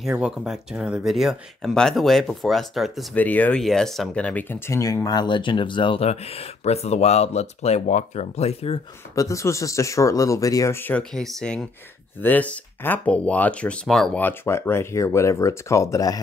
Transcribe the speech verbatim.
Here, welcome back to another video. And by the way, before I start this video, yes, I'm going to be continuing my Legend of Zelda Breath of the Wild Let's Play walkthrough and playthrough. But this was just a short little video showcasing this Apple Watch or smartwatch right here, whatever it's called that I have.